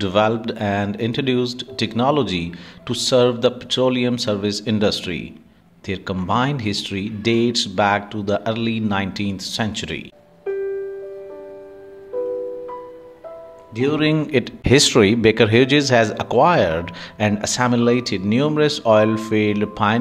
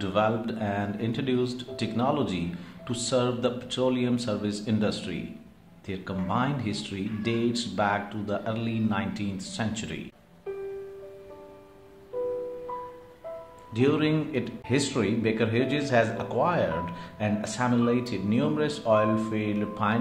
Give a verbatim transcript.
developed and introduced technology to serve the petroleum service industry. Their combined history dates back to the early nineteenth century. During its history, Baker Hughes has acquired and assimilated numerous oil field pioneers